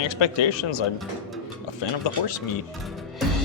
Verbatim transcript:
Expectations, I'm a fan of the horse meat.